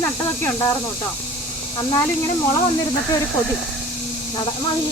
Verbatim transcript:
നട്ടതൊക്കെ ഉണ്ടായിരുന്നു കേട്ടോ. എന്നാലും ഇങ്ങനെ മുള വന്നിരുന്നപ്പോൾ ഒരു കൊതി നട